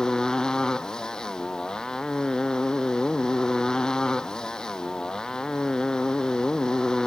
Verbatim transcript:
(no speech)